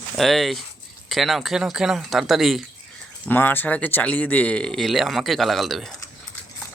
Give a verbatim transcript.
এই খেয়ে নাও খেয়ে নাও খেয়ে নাও তাড়াতাড়ি, মা আসার আগে চালিয়ে দে, এলে আমাকে গালাগাল দেবে।